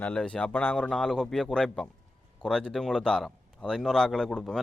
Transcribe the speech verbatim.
நல்ல விஷயம். அப்போ நாங்கள் ஒரு நாலு கோப்பியை குறைப்போம், குறைச்சிட்டு உங்களுக்கு தாரோம், அதை இன்னொரு ஆக்களை கொடுப்போம்.